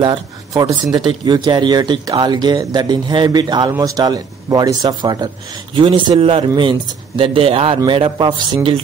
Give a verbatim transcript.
are photosynthetic eukaryotic algae that inhabit almost all bodies of water. Unicellular means that they are made up of single